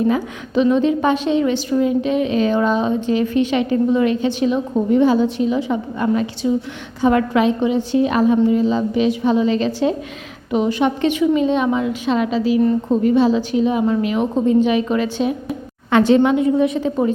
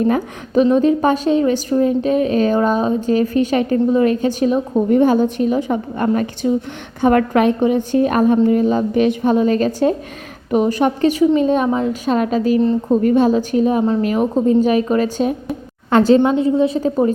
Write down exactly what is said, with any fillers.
না। তো নদীর পাশেই রেস্টুরেন্টে ওরা যে ফিশ আইটেমগুলো রেখেছিল খুবই ভালো ছিল। সব আমরা কিছু খাবার ট্রাই করেছি, আলহামদুলিল্লাহ বেশ ভালো লেগেছে। তো সব কিছু মিলে আমার সারাটা দিন খুবই ভালো ছিল, আমার মেয়েও খুব এনজয় করেছে। আর যে মানুষগুলোর সাথে